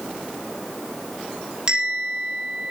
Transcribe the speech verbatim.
(no speech)